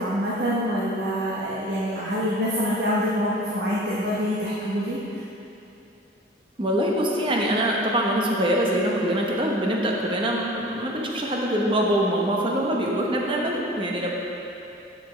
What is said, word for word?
عامةً والّا يعني هل مثلًا في عندِك موقف معيّن تقدري تحكيه لي؟ والله بُصّي، يعني أنا طبعًا وأنا صغيرة زينا كلّنا كده، بنبدأ كلّنا ما بنشوفش حد غير بابا وماما، فاللي هُم بيقولوا إحنا بنعمله، يعني لم